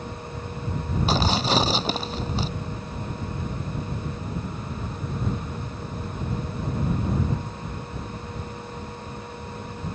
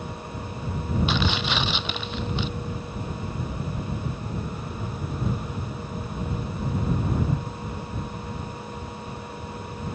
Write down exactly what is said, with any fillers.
(no speech)